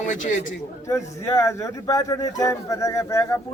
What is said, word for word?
Umecheti. Just yeah, so the pattern time, but I got